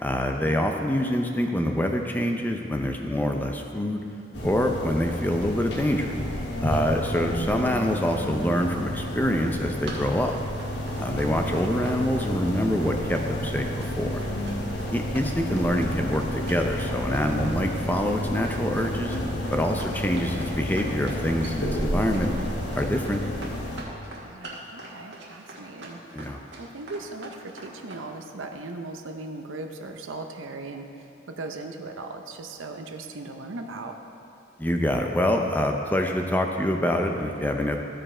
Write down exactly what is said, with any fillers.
Uh, they often use instinct when the weather changes, when there's more or less food, or when they feel a little bit of danger. Uh, so some animals also learn from experience as they grow up. Uh, they watch older animals and remember what kept them safe before. Instinct and learning can work together, so an animal might follow its natural urges, but also changes its behavior if things in its environment are different. Yeah. Well, thank you so much for teaching me all this about animals living in groups or solitary and what goes into it all. It's just so interesting to learn about. You got it. Well, uh, pleasure to talk to you about it. If you have any